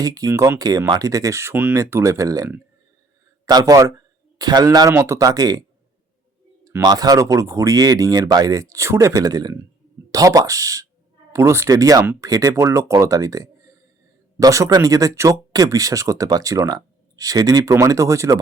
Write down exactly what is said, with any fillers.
কিংকংকে মাটি থেকে শূন্যে তুলে ফেললেন। তারপর খেলনার মতো তাকে মাথার ওপর ঘুরিয়ে রিংয়ের বাইরে ছুঁড়ে ফেলে দিলেন। ধপাস! পুরো স্টেডিয়াম ফেটে পড়ল করতালিতে। দর্শকরা নিজেদের চোখকে বিশ্বাস করতে পারছিল না। সেদিনই প্রমাণিত হয়েছিল